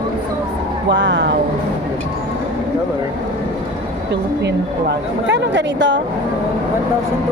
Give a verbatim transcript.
Wow. Philippine flag. Magkano ganito? one thousand